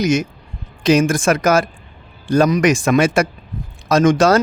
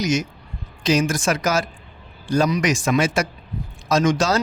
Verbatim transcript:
लिए केंद्र सरकार लंबे समय तक अनुदान